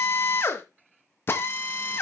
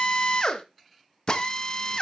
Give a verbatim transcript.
(no speech)